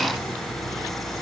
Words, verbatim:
(no speech)